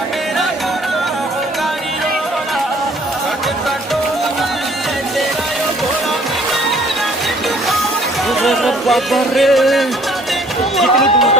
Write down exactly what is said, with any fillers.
Bapak re,